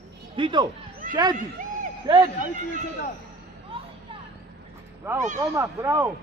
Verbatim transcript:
Tito, scendi! Scendi! Bravo, Comas, bravo!